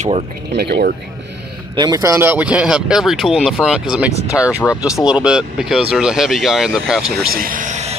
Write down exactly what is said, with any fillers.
work to make it work. And we found out we can't have every tool in the front because it makes the tires rub just a little bit because there's a heavy guy in the passenger seat.